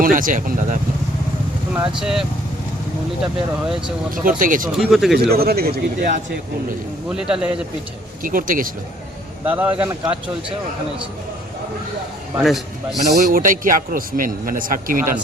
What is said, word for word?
কেমন আছে এখন দাদা আপনার? এখন আছে, গুলিটা বের হয়েছে। ও কি করতে গেছিল? কি করতে গেছিল? কোথা থেকে পিঠে আছে? কোন গুলিটা লেগেছে পিঠে। কি করতে গেছিল দাদা? ওখানে কাজ চলছে, ওখানেই ছিল। মানে মানে ওই ওটাই কি আক্রোশ মেন, মানে সাক্ষী মিটানো?